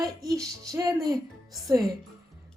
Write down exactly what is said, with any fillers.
А іще не все.